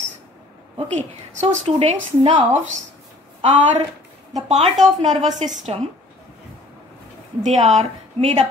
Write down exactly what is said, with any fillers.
Okay, so students, nerves are the part of nervous system. They are made up